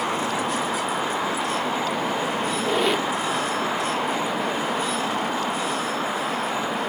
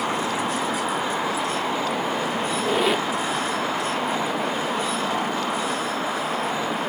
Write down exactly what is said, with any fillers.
(no speech)